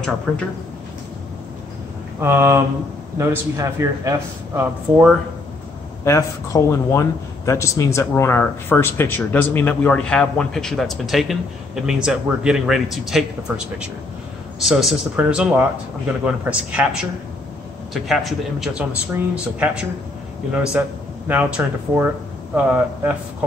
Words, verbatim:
our printer. Um, notice we have here F four, F colon one. That just means that we're on our first picture. It doesn't mean that we already have one picture that's been taken. It means that we're getting ready to take the first picture. So since the printer is unlocked, I'm going to go ahead and press capture to capture the image that's on the screen. So capture. You'll notice that now turned to four uh, F colon